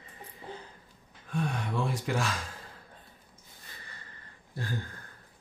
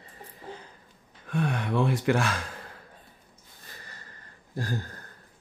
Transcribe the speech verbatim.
Vamos respirar.